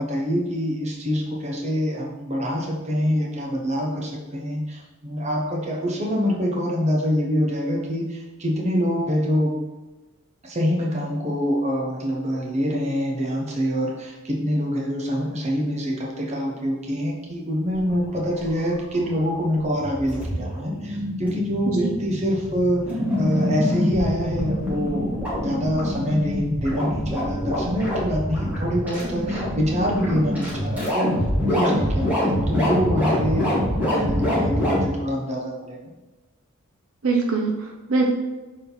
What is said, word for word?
बताइए कि इस चीज़ को कैसे हम बढ़ा सकते हैं या क्या बदलाव कर सकते हैं? उम, आपका क्या उससे ना मेरे को एक और अंदाज़ा ये भी हो जाएगा कि कितने लोग हैं जो सही में काम को अ, मतलब ले रहे हैं ध्यान से और कितने लोग हैं जो सम सही में इस एक हफ्ते का उपयोग किए हैं कि उनमें मेरे को पता चल जाएगा कि किन लोगों को मेरे को और आगे लेके जाना है। क्योंकि जो जी, व्यक्ति सिर्फ़ अ, ऐसे ही आया है वो ज़्यादा समय दे देना नहीं चाह रहा, द समय की बात नहीं है, थोड़ी बहुत विचार भी देना नहीं चाह रहा, तो वो उसका क्या करें? तो वो वहाँ पे आप थोड़ा बताएँगे तो मुझे थोड़ा अंदाज़ा मिलेगा। बिल्कुल। मैं